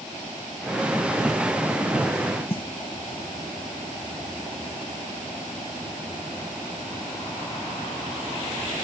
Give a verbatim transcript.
(no speech)